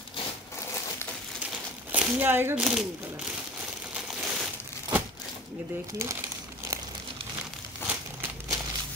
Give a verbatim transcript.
ये आएगा green colour, ये देखिए